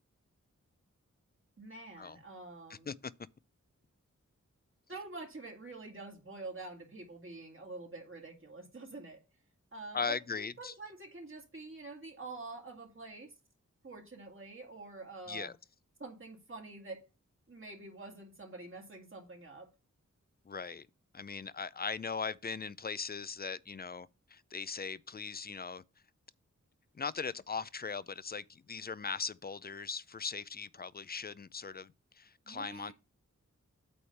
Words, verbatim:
Man, Well um so much of it really does boil down to people being a little bit ridiculous, doesn't it? Uh, I but agreed. sometimes it can just be, you know, the awe of a place, fortunately, or uh, Yes. something funny that maybe wasn't somebody messing something up. Right. I mean, I I know I've been in places that, you know, they say, "Please," you know, not that it's off trail, but it's like, "These are massive boulders for safety, you probably shouldn't sort of climb on." Yeah.